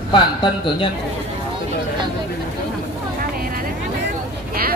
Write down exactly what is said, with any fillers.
Bản thân cử nhân